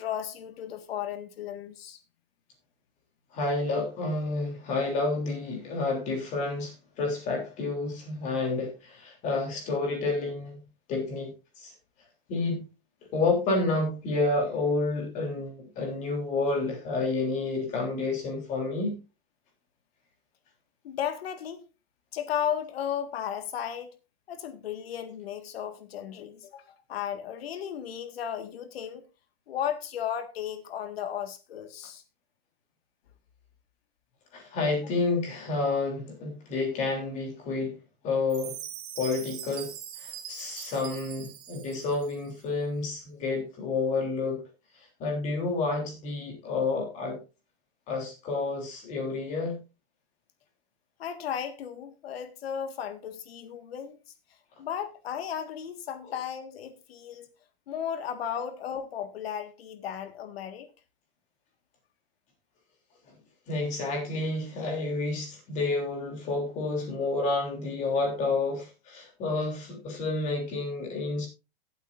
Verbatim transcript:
draws you to the foreign films? I love uh, I love the uh, different perspectives and uh, storytelling techniques. It open up a whole a, a new world. Uh, any recommendation for me? Definitely. Check out a Parasite. It's a brilliant mix of genres and really makes uh, you think. What's your take on the Oscars? I think uh, they can be quite uh, political. Some deserving films get overlooked. Uh, do you watch the uh, Oscars every year? I try to. It's uh, fun to see who wins. But I agree sometimes it feels more about a popularity than a merit. Exactly. I wish they would focus more on the art of, of filmmaking